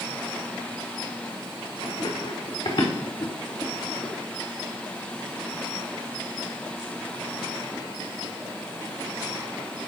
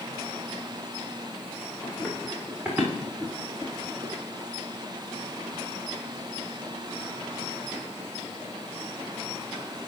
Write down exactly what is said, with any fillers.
(no speech)